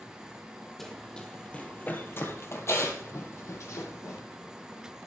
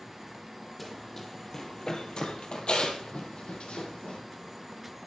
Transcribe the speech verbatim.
(no speech)